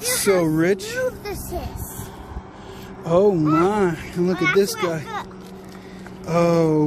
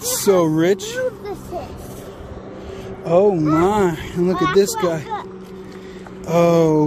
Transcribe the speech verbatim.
So rich. Oh my, and look at this guy. Oh.